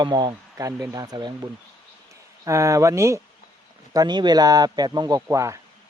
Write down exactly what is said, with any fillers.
มองการเดินทางแสวงบุญวันนี้ตอนนี้เวลาแปดโมงกว่า